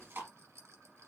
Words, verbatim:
(no speech)